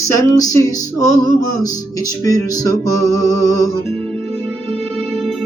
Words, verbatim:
Sensiz olmaz hiçbir sabahım.